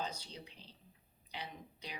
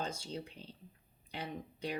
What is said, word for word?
cause you pain. And there